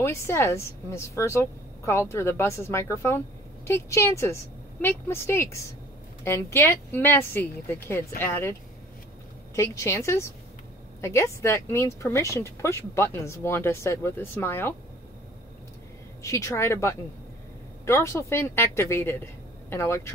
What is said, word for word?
always says, Miss Frizzle called through the bus's microphone, take chances, make mistakes, and get messy, the kids added. Take chances? I guess that means permission to push buttons, Wanda said with a smile. She tried a button. Dorsal fin activated. An electronic